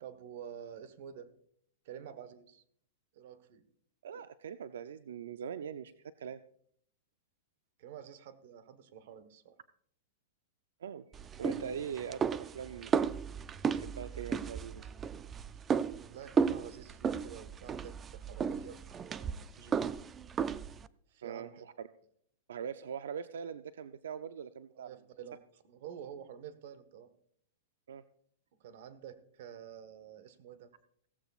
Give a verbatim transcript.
طب واسمه ايه ده؟ كريم عبد العزيز، ايه رايك فيه؟ لا، كريم عبد العزيز من زمان يعني مش محتاج كلام. كريم عبد العزيز حد حدث ولا حرج الصراحه. اه. انت ايه اكتر افلام بتاعت كريم عبد العزيز؟ لا كريم عبد العزيز في عندك حرامية في اه عندك وحرب وحرامية في هو حرامية في تايلاند ده كان بتاعه برضه ولا كان بتاع حرامية في أحمد تايلاند. سعد؟ هو هو حرامية في تايلاند اه. اه. وكان عندك آه، اسمه ايه ده؟